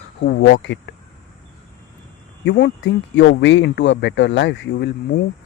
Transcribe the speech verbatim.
who walk it. You won't think your way into a better life. You will move